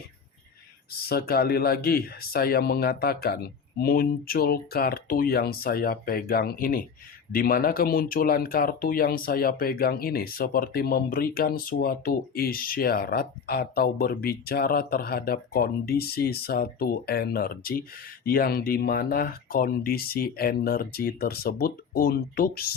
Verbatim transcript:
Sekali lagi saya mengatakan, muncul kartu yang saya pegang ini. Di mana kemunculan kartu yang saya pegang ini seperti memberikan suatu isyarat atau berbicara terhadap kondisi satu energi yang dimana kondisi energi tersebut untuk